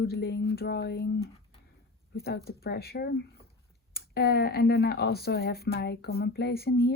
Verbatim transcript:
doodling, drawing without the pressure. Uh, and then I also have my commonplace in here.